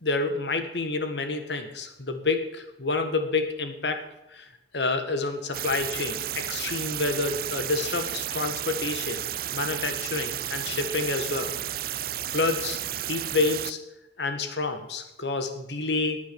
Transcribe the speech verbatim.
There might be, you know, many things. The big one of the big impact uh, is on supply chain. Extreme weather uh, disrupts transportation, manufacturing, and shipping as well. Floods, heat waves, and storms cause delay